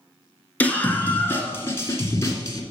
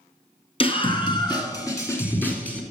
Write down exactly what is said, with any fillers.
(no speech)